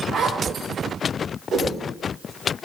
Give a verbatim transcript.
(no speech)